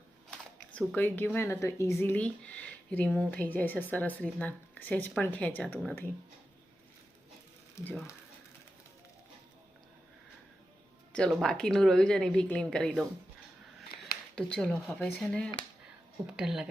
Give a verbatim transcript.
સુકાઈ ગયું હોય ને તો ઇઝીલી રિમૂવ થઈ જાય છે સરસ રીતના, સહેજ પણ ખેંચાતું નથી. જો ચલો બાકીનું રહ્યું છે ને એ બી ક્લીન કરી દઉં. તો ચલો હવે છે ને ઉપટન લગાવી